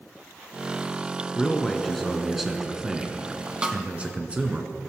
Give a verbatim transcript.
Real wages are the essential thing, and as a consumer,